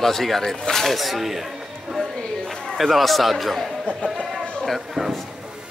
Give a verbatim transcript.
La sigaretta. Eh sì. E dall'assaggio. Eh.